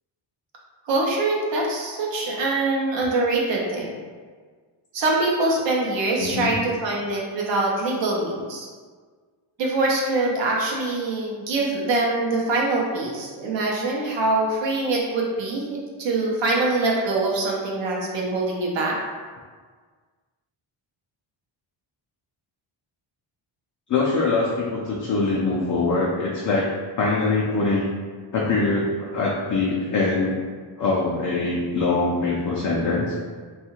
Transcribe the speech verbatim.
Kosher, that's such an underrated thing. Some people spend years trying to find it without legal means. Divorce could actually give them the final peace. Imagine how freeing it would be to finally let go of something that's been holding you back. Closure allows people to truly move forward. It's like finally putting a period at the end of a long, painful sentence.